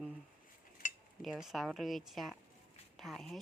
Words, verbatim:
เดี๋ยวสาวเรือจะถ่ายให้